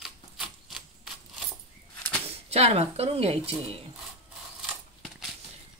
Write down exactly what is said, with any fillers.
चार भाग करून घ्यायचे.